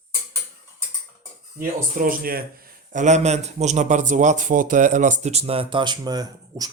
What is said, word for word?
nieostrożnie element, można bardzo łatwo te elastyczne taśmy uszkodzić.